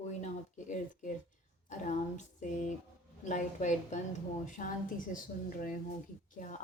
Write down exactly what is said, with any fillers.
कोई ना हो आपके इर्द गिर्द, आराम से लाइट वाइट बंद हो, शांति से सुन रहे हों कि क्या